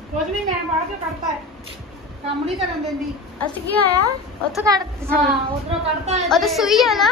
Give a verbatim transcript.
ਕੁਝ ਨਹੀਂ ਮੈਂ ਬਾਅਦ ਚ ਕੱਢਤਾ ਹੈ ਕੰਮ ਨਹੀਂ ਕਰਨ ਦਿੰਦੀ। ਅਸੀਂ ਕੀ ਹੋਇਆ ਉੱਥੋਂ ਕੱਢ ਹਾਂ ਉਧਰੋਂ ਕੱਢਤਾ ਹੈ ਉਹ ਤਾਂ ਸੂਈ ਆ ਨਾ।